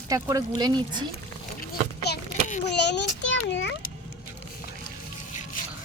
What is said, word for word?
ট্যাক করে গুলে নিচ্ছি গুলে নিচ্ছি আমরা